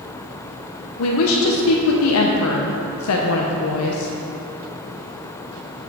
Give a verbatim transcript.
"We wish to speak with the Emperor," said one of the boys.